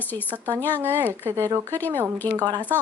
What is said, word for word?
수 있었던 향을 그대로 크림에 옮긴 거라서